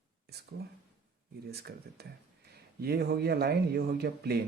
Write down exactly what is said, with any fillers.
इसको इरेज कर देते हैं। ये हो गया लाइन, ये हो गया प्लेन।